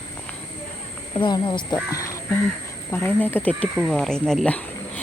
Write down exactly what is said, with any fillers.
അതാണ് അവസ്ഥ. പറയുന്നതൊക്കെ തെറ്റിപ്പോവുക പറയുന്നതല്ല.